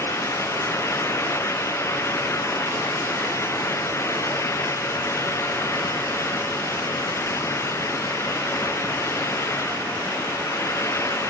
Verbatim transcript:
(no speech)